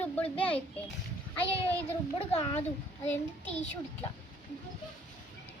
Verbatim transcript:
రుబ్బుడుబే అయిపోయింది. అయ్యో ఇది రుబ్బుడు కాదు, అదేంటి తీసుడు ఇట్లా